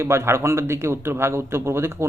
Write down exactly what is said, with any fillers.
বা ঝাড়খণ্ডের দিকে উত্তর ভাগে উত্তর পূর্ব দিকে